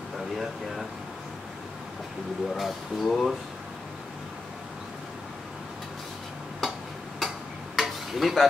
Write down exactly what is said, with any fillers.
Kita lihat ya, seribu dua ratus. Ini tadi